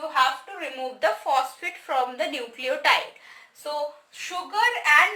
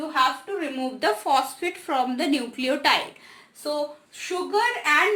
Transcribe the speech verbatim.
you have to remove the phosphate from the nucleotide. So sugar and